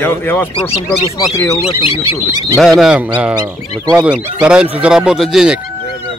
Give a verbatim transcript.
Я, я вас в прошлом году смотрел в этом ютубе. Да, да, выкладываем, стараемся заработать денег.